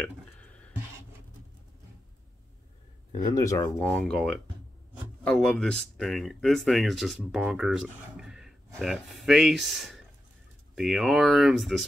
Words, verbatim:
And then there's our long gullet. I love this thing. This thing is just bonkers. That face, the arms, this